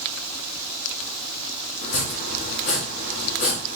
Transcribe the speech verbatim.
(no speech)